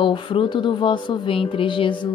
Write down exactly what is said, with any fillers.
o fruto do vosso ventre, Jesus.